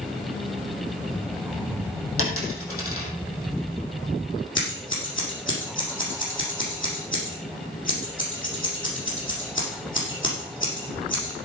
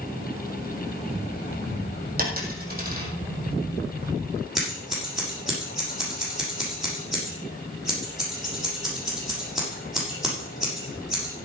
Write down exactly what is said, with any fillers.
(no speech)